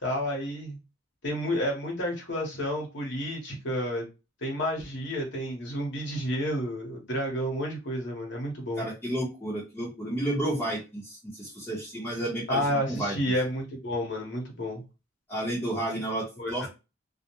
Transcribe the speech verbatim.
tal, aí tem mu é muita articulação política, tem magia, tem zumbi de gelo, dragão, um monte de coisa, mano. É muito bom. Cara, que loucura, que loucura. Me lembrou Vikings, não sei se você assistiu, mas é bem parecido ah, com assisti, Vikings. É muito bom, mano, muito bom. Além do Ragnarok,